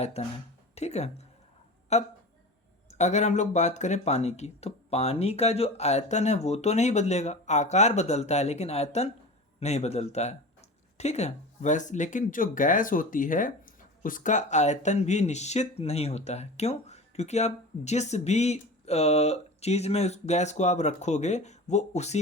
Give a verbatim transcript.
आयतन है, ठीक है। अब अगर हम लोग बात करें पानी की, तो पानी का जो आयतन है वो तो नहीं बदलेगा, आकार बदलता है लेकिन आयतन नहीं बदलता है, ठीक है। वैसे लेकिन जो गैस होती है उसका आयतन भी निश्चित नहीं होता है। क्यों? क्योंकि आप जिस भी चीज़ में उस गैस को आप रखोगे वो उसी